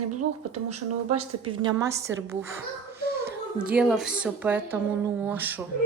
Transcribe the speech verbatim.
Блог, потому що, ну, ви бачите, півдня мастер був. Делав все, поэтому, ну, а що?